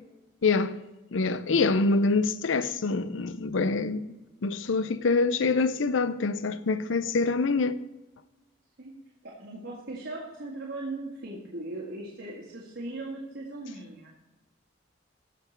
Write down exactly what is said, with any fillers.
Yeah, yeah. E é uma grande stress. Um, bué- uma pessoa fica cheia de ansiedade de pensar como é que vai ser amanhã. Sim. Pá, não posso queixar porque sem trabalho não fico. Eu- isto é- se eu sair é uma decisão minha.